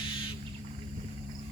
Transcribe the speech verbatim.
(no speech)